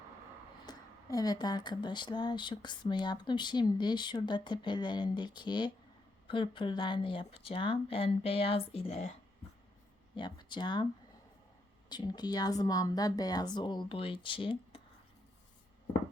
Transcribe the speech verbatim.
Evet arkadaşlar, şu kısmı yaptım. Şimdi şurada tepelerindeki pırpırlarını yapacağım. Ben beyaz ile yapacağım. Çünkü yazmamda beyaz olduğu için.